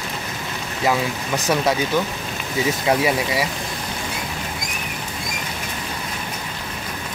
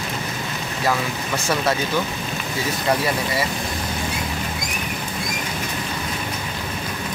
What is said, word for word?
yang mesen tadi tuh. Jadi sekalian ya kayak